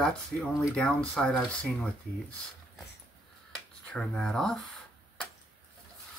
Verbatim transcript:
That's the only downside I've seen with these. Let's turn that off.